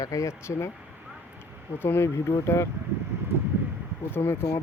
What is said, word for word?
দেখা যাচ্ছে না। প্রথমে ভিডিওটা প্রথমে তোমার